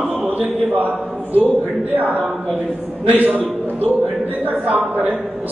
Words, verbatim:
भोजन के बाद दो घंटे आराम करें, नहीं सॉरी दो घंटे तक काम करें।